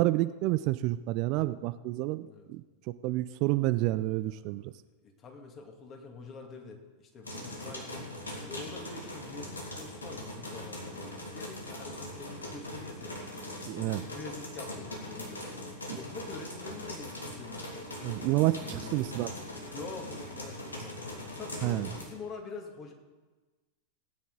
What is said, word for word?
bile gitmiyor mesela çocuklar yani abi baktığın zaman Evet. çok da büyük sorun bence yani öyle düşünüyorum biraz. E, tabii mesela okuldayken hocalar derdi işte bu gayet e, orada bir üyesiz konusu var mı? Bu zamanlarda? Diyerek yani o senin kültürüne de Evet. üyesiz yaptım. Yoksa öğretmenlerin de geliştirdim. İmam Hatip çıksın mısın abi? Yok. Tabii He. bizim orada biraz hoca,